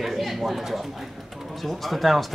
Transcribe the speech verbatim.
in one drop. So what's the downstairs?